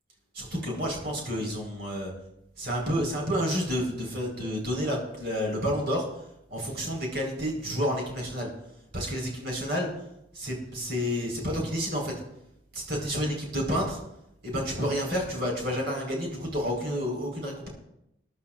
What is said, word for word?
Surtout que moi, je pense qu'ils ont. euh, c'est un peu, c'est un peu injuste de, de fa- de donner la- la- le ballon d'or en fonction des qualités du joueur en équipe nationale. Parce que les équipes nationales, c'est c'est- c'est pas toi qui décides en fait. Si toi, t'es sur une équipe de peintres, et ben tu peux rien faire, tu vas, tu vas jamais rien gagner, du coup, tu n'auras aucune, aucune récompense.